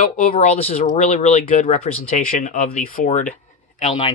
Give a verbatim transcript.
So overall, this is a really, really good representation of the Ford L nine